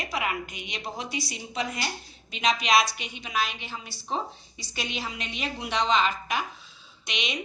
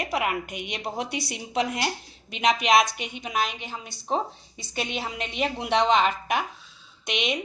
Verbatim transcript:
परांठे। ये बहुत ही सिंपल है, बिना प्याज के ही बनाएंगे हम इसको। इसके लिए हमने लिया गूंदा हुआ आटा, तेल,